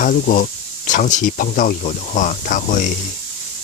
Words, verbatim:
它如果长期碰到油的话，它会